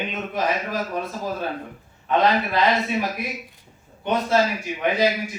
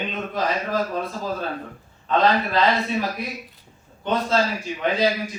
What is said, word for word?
బెంగళూరుకు హైదరాబాద్ వలసపోతారు అంటారు. అలాంటి రాయలసీమకి కోస్తా నుంచి వైజాగ్ నుంచి